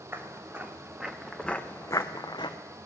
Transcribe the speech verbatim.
(no speech)